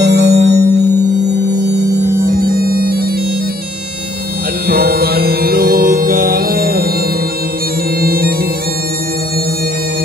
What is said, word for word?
Allo, allo,